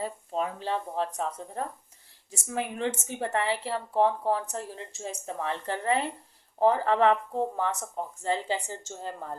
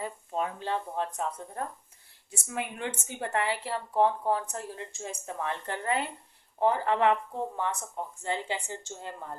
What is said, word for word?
Formula बहुत साफ सुथरा, जिसमें यूनिट्स भी बताया कि हम कौन कौन सा यूनिट जो है इस्तेमाल कर रहे हैं। और अब आपको मास ऑफ ऑक्सैलिक एसिड जो है मालूम